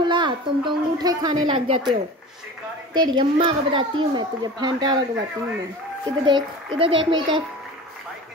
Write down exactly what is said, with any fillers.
तुम तो अंगूठे खाने लग जाते हो। तेरी अम्मा का बताती हूँ मैं तुझे, फैंटा लगवाती हूँ मैं। इधर देख, इधर देख मेरी तरफ।